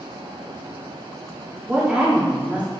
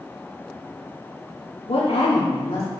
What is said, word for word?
What animal must